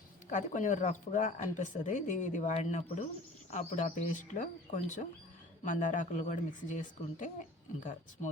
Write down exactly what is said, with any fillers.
కాకపోతే కొంచెం రఫ్గా అనిపిస్తుంది ఇది ఇది వాడినప్పుడు. అప్పుడు ఆ పేస్ట్లో కొంచెం మందారాకులు కూడా మిక్స్ చేసుకుంటే ఇంకా స్మూత్